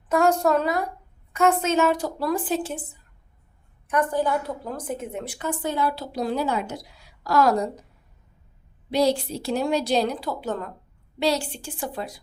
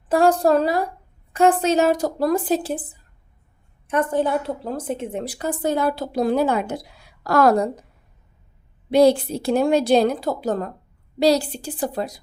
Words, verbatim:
Daha sonra katsayılar toplamı sekiz. Katsayılar toplamı sekiz demiş. Katsayılar toplamı nelerdir? A'nın, B eksi ikinin ve C'nin toplamı. B eksi iki sıfır.